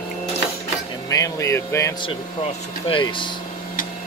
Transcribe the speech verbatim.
and manually advance it across the face.